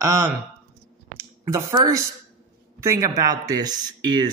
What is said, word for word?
Um, the first thing about this is